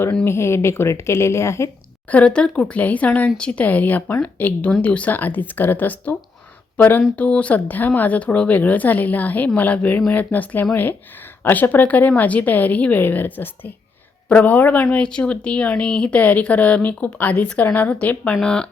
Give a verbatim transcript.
करून मी हे डेकोरेट केलेले आहेत। खरं तर कुठल्याही सणांची तयारी आपण एक दोन दिवसाआधीच करत असतो, परंतु सध्या माझं थोडं वेगळं झालेलं आहे। मला वेळ मिळत नसल्यामुळे अशा प्रकारे माझी तयारी ही वेळेवरच असते। प्रभावळ बनवायची होती आणि ही तयारी खरं मी खूप आधीच करणार होते, पण